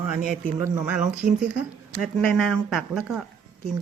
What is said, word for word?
อันนี้ไอติมรสนมอ่ะลองชิมสิคะในในน้องตักแล้วก็